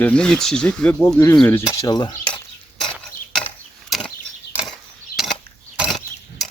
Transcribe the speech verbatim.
yetişecek ve bol ürün verecek inşallah.